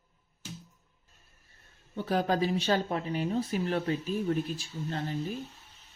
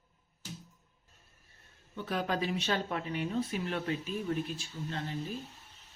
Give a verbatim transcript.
ఒక పది నిమిషాల పాటు నేను సిమ్లో పెట్టి ఉడికించుకుంటున్నానండి.